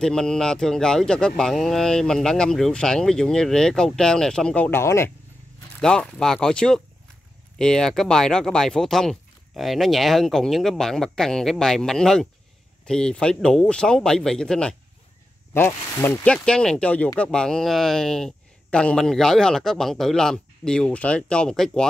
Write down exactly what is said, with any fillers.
Thì mình thường gửi cho các bạn mình đã ngâm rượu sẵn, ví dụ như rễ câu treo này, sâm câu đỏ này. Đó, và cỏ xước. Thì cái bài đó, cái bài phổ thông, nó nhẹ hơn. Còn những cái bạn mà cần cái bài mạnh hơn thì phải đủ sáu bảy vị như thế này. Đó, mình chắc chắn rằng cho dù các bạn cần mình gửi hay là các bạn tự làm, đều sẽ cho một kết quả